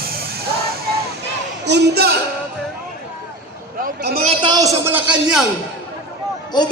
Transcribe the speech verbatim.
Unda, ang mga tao sa Malacanang o